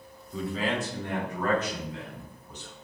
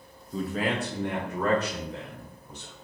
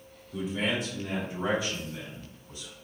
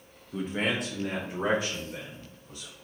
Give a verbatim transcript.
To advance in that direction then was